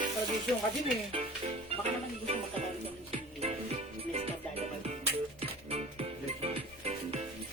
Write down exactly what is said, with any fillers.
Tradisyon ka din eh. Baka naman gusto magkakaroon ng